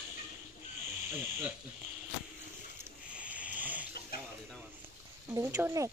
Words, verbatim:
Đứng chỗ này